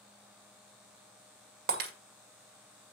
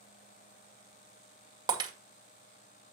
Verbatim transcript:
(no speech)